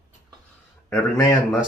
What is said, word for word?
Every man must